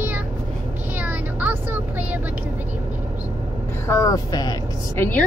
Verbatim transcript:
can also play a bunch of video games. Perfect. And you're